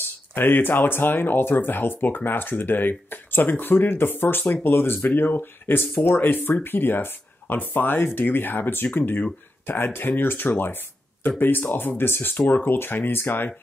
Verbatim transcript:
Hey, it's Alex Hine, author of the health book, Master the Day. So I've included the first link below this video is for a free P D F on five daily habits you can do to add ten years to your life. They're based off of this historical Chinese guy